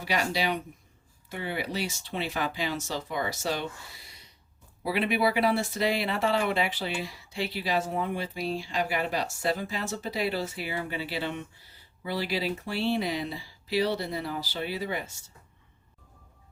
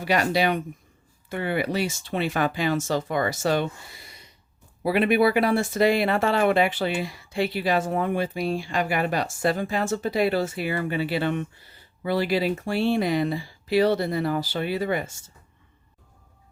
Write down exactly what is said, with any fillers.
I've gotten down through at least twenty-five pounds so far. So we're going to be working on this today, and I thought I would actually take you guys along with me. I've got about seven pounds of potatoes here. I'm going to get them really good and clean and peeled, and then I'll show you the rest.